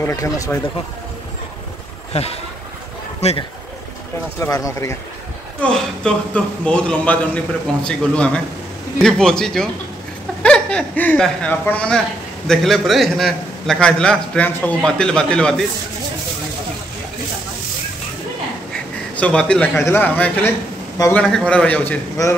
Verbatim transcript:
टेनस भाई देखो नहीं क्या टेनस बाहर में करेंगे तो तो तो बहुत लंबा जर्नी पर पहुँची गलु आम पहुँचीचु आपण मैंने देखले पर लिखाई ट्रेन सब बातिल बातिल बातिल सब बातिल लिखाई आम एक्चुअली बाबूगाना के घर रही जाऊे घर